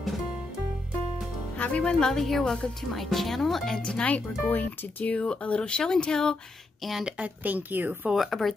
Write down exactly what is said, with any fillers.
Hi everyone, Lolly here. Welcome to my channel, and tonight we're going to do a little show and tell and a thank you for a birthday